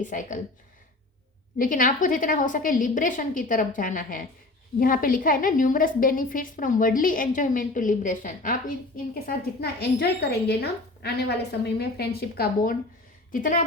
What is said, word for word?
Cycle. लेकिन आपको जितना हो सके लिबरेशन की तरफ जाना है। यहाँ पे लिखा है ना, numerous benefits from worldly enjoyment to liberation. आप इन इनके साथ जितना एंजॉय करेंगे ना आने वाले समय में, फ्रेंडशिप का बॉन्ड जितना